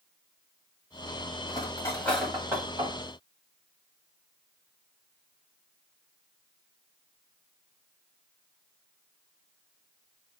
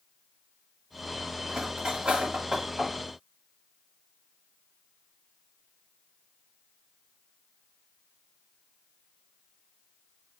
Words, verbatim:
(no speech)